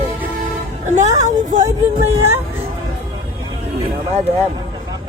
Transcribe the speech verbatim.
Na, I'm fighting, Maya.